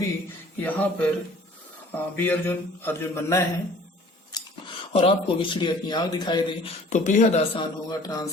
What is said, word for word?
भी यहाँ पर बी अर्जुन अर्जुन बनना है और आपको विचलियत की आंख दिखाई दे तो बेहद आसान होगा ट्रांस